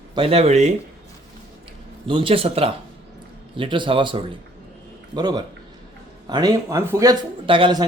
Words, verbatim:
पहिल्या वेळी दोनशे सतरा लिटर्स हवा सोडली, बरोबर, आणि आम्ही फुग्यात टाकायला सांगितलं.